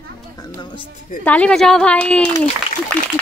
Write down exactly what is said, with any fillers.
नमस्ते। ताली बजाओ भाई।